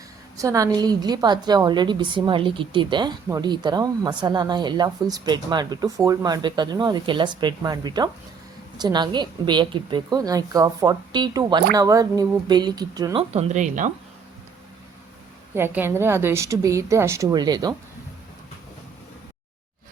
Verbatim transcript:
So ನಾನಿಲ್ಲಿ ಇಡ್ಲಿ ಪಾತ್ರೆ already ಬಿಸಿ ಮಾಡಲಿಕ್ಕೆ ಇಟ್ಟಿದ್ದೆ. ನೋಡಿ ಈ ಥರ ಮಸಾಲಾನ ಎಲ್ಲ ಫುಲ್ ಸ್ಪ್ರೆಡ್ ಮಾಡಿಬಿಟ್ಟು, ಫೋಲ್ಡ್ ಮಾಡಬೇಕಾದ್ರೂ ಅದಕ್ಕೆಲ್ಲ ಸ್ಪ್ರೆಡ್ ಮಾಡಿಬಿಟ್ಟು ಚೆನ್ನಾಗಿ ಬೇಯಕ್ಕಿಡಬೇಕು. Like forty to one hour ನೀವು ಬೇಯಲಿಕ್ಕಿಟ್ರೂ ತೊಂದರೆ ಇಲ್ಲ, ಯಾಕೆಂದರೆ ಅದು ಎಷ್ಟು ಬೇಯುತ್ತೆ ಅಷ್ಟು ಒಳ್ಳೆಯದು.